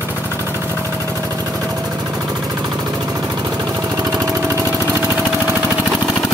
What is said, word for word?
(no speech)